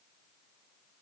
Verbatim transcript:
(no speech)